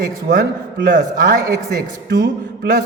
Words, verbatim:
x one plus I x x two plus